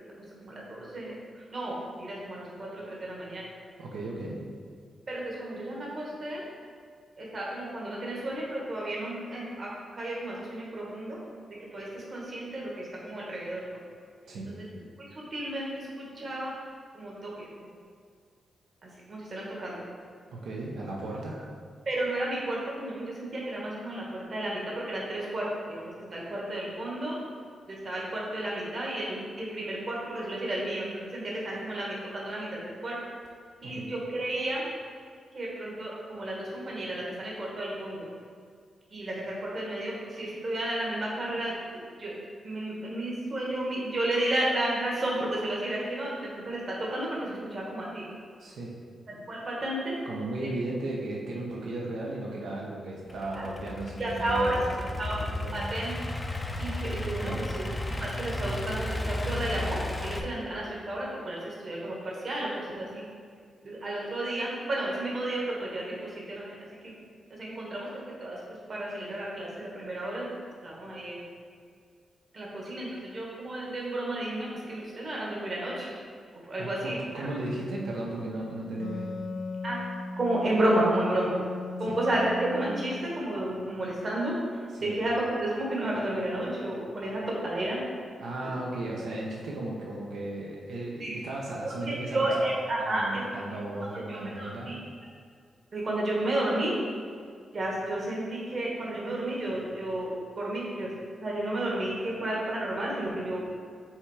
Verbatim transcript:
Creo que son como las doce. No, mentiras, como las cuatro tres de la mañana. Pero entonces como yo ya me acosté, estaba como cuando uno tiene sueño, pero todavía no en- ha caído como ese sueño profundo, de que todavía estás consciente de lo que está como alrededor, ¿no? Sí. Entonces yo muy sutilmente escuchaba como toques, así como si estuvieran tocando. Pero no era mi cuarto, sino que yo sentía que era más como en la puerta de la mitad, porque eran tres cuartos, digamos que está el cuarto del fondo, estaba el cuarto de la mitad y el, el primer cuarto, por decirlo así, era el mío. Entonces sentía que estaban como en la mitad, tocando la mitad del cuarto. Y yo creía que de pronto, como las dos compañeras, la que está en el cuarto del fondo y la que está en el cuarto del medio, si estuvieran en la misma carrera, yo, mi, mi sueño, mi- yo le di la, la razón, por decirlo así, era que no, de pronto le está tocando porque se escuchaba como así, tal cual patente, de que ya es ahora se escuchaba patente, y que yo, no, pues si más que le está buscando que esta prueba del amor, ellos se dan a cierta hora por ponerse a estudiar por un parcial o cosas así. Entonces, al otro día, bueno, ese mismo día, pero pues ya tipo siete de la mañana, así que nos encontramos porque todas pues para salir a la clase de primera hora, estábamos ahí en, en la cocina, entonces yo como de, de broma dije, no, pues que ustedes no van a dormir anoche, o algo así. Ah, como en broma, como en broma. Como, o sea, realmente como en chiste, como, como molestando, de que hago, porque es como que no me van a dormir anoche, o con esa tocadera. Sí, porque yo, eh, ajá, es que cuando yo me dormí, y cuando yo me dormí, ya yo sentí que cuando yo me dormí, yo, yo dormí, yo, o sea, yo no me dormí que fuera algo paranormal, sino que yo